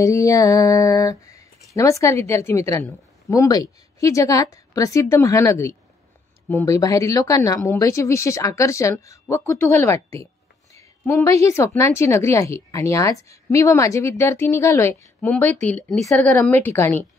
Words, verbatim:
नमस्कार विद्यार्थी मित्रांनो, मुंबई ही जगात प्रसिद्ध महानगरी. मुंबई बाहेरील लोकांना मुंबईचे विशेष आकर्षण व कुतूहल वाटते. मुंबई ही स्वप्नांची नगरी आहे आणि आज मी व माझे विद्यार्थी निघालोय मुंबईतील निसर्गरम्य ठिकाणी